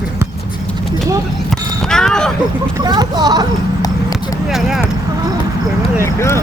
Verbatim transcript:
อ้าวเก้าสองเป็นอย่างอ่ะเก่งมากเลยเด้อ